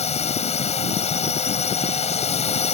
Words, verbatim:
(no speech)